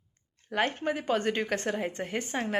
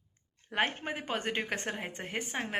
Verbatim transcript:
लाईफमध्ये पॉझिटिव्ह कसं राहायचं हेच सांगणार